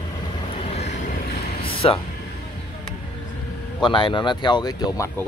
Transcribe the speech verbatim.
Sợ. Con này nó theo cái kiểu mặt của